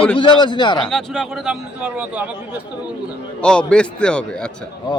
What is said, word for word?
বুঝতে পারছি না, ভাঙাচুরা করে দাম নিতে পারবো না তো, আমাকে বেচতে হবে। ও বেচতে হবে, আচ্ছা।